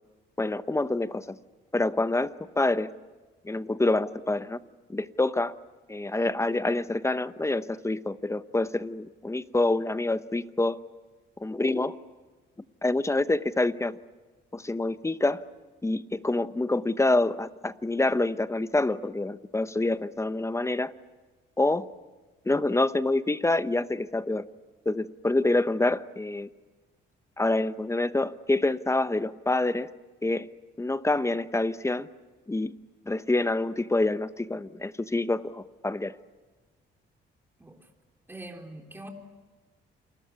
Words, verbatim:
Bueno, un montón de cosas. Pero cuando a estos padres, que en un futuro van a ser padres, ¿no? Les toca eh, a, a- a alguien cercano, no digo que sea su hijo, pero puede ser un, un hijo, un amigo de su hijo, un primo, hay muchas veces que esa visión o se modifica y es como muy complicado a- asimilarlo e internalizarlo porque durante toda su vida pensaron de una manera, o no, no se modifica y hace que sea peor. Entonces, por eso te quería preguntar, eh, ahora en función de eso, ¿qué pensabas de los padres que no cambian esta visión y reciben algún tipo de diagnóstico en, en sus hijos o familiares? Uf. Em, qué